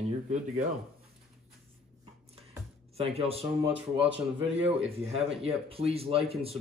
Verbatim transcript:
and you're good to go. Thank y'all so much for watching the video. If you haven't yet, please like and subscribe.